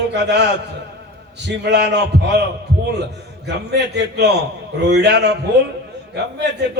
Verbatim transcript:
કદાચ શિમળાનો ફળ ફૂલ ગમે તેટલો રોયડાનો ફૂલ ગમે તેટલો